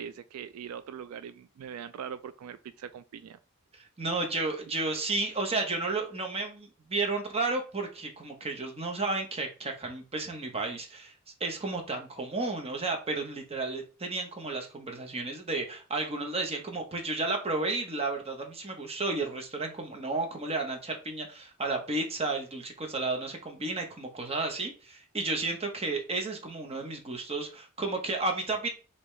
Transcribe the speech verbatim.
dice que ir a otro lugar y me vean raro por comer pizza con piña. No, yo, yo sí, o sea, yo no lo, no me vieron raro porque como que ellos no saben que, que acá pues, en mi país es como tan común, o sea, pero literal tenían como las conversaciones de, algunos le decían como, pues yo ya la probé y la verdad a mí sí me gustó, y el resto era como, no, ¿cómo le van a echar piña a la pizza? El dulce con salado no se combina y como cosas así. Y yo siento que ese es como uno de mis gustos, como que a mí también